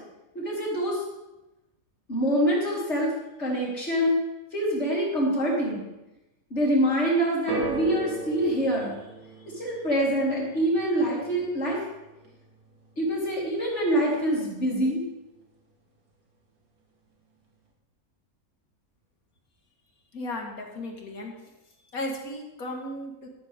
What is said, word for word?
You can say those moments of self connection feels very comforting. They remind us that we are still here, still present, and even life, is, life you can say, even when life feels busy. Yeah, definitely. And as we come to